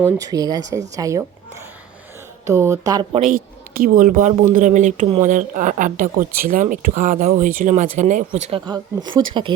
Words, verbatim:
মন ছুঁয়ে গেছে। যাই হোক, তো তারপরেই কি বলবো আর, বন্ধুরা মিলে একটু মজার আড্ডা করছিলাম, একটু খাওয়া দাওয়া হয়েছিল মাঝখানে, ফুচকা খাওয়া ফুচকা খেয়ে